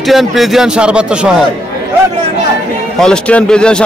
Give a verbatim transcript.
Holstein Friesian সারবাচ্চা সহ Holstein Friesian